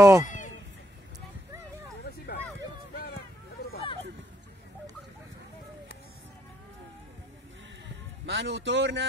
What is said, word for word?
Oh. Manu, torna!